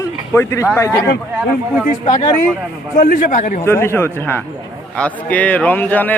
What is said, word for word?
পঁয়ত্রিশ পাইকারি, পঁয়ত্রিশ পাইকারি, চল্লিশে পাইকারি, চল্লিশে হচ্ছে। হ্যাঁ, আজকে রমজানের